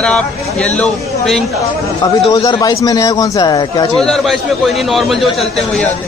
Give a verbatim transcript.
आप yellow pink. अभी दो हज़ार बाईस में नया कौन सा है, क्या चीज़? दो हज़ार बाईस में कोई नहीं, नॉर्मल जो चलते हैं वही आते हैं।